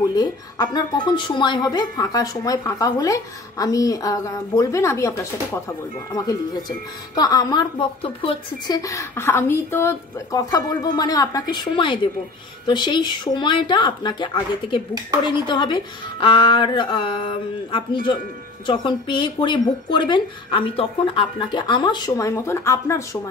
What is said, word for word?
বলে আপনার কখন সময় হবে, ফাঁকা সময় ফাঁকা হলে আমি বলবেন, আমি আপনার সাথে কথা বলবো, আমাকে লিখেছেন। তো আমার বক্তব্য হচ্ছে যে আমি তো কথা বলবো মানে আপনাকে সময় দেব, তো সেই সময়টা আপনাকে আগে থেকে বুক করে নিতে হবে। আর আপনি যখন পে করে বুক করবেন আমি তখন আপনাকে আমার সময় মতন আপনার সময়